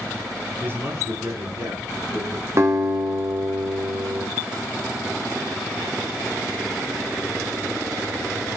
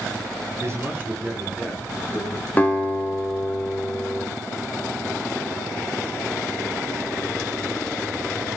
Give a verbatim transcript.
His month was yet in death.